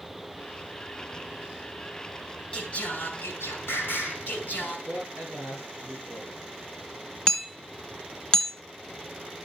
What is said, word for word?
Good job, good job, good job.